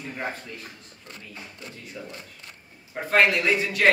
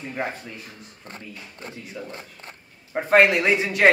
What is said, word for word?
Congratulations from me to you. Thank you so much. But finally, ladies and gentlemen,